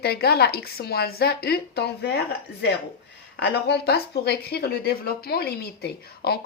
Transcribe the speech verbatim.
égale à x moins un, u tend vers zéro. Alors on passe pour écrire le développement limité. On